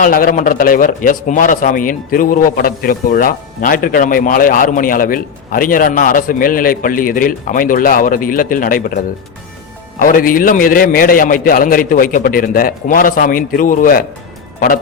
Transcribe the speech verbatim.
நகரமன்ற தலைவர் எஸ் குமாரசாமியின் திருவுருவ பட திறப்பு விழா ஞாயிற்றுக்கிழமை மாலை ஆறு மணி அளவில் அறிஞர் அண்ணா அரசு மேல்நிலைப் பள்ளி எதிரில் அமைந்துள்ள அவரது இல்லத்தில் நடைபெற்றது. அவரது இல்லம் எதிரே மேடை அமைத்து அலங்கரித்து வைக்கப்பட்டிருந்த குமாரசாமியின் திருவுருவ பட